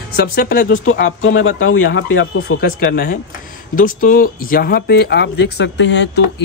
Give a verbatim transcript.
सबसे पहले दोस्तों आपको मैं बताऊं, यहाँ पे आपको फोकस करना है दोस्तों। यहाँ पे आप देख सकते हैं तो